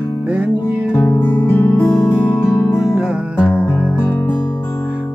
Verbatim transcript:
and you